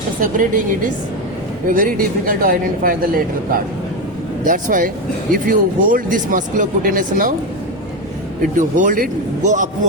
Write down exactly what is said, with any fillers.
Separating it is very difficult to identify the lateral card. That's why if you hold this musculocutaneous now, if you hold it, go upward.